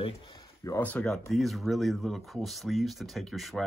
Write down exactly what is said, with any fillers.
You also got these really little cool sleeves to take your swag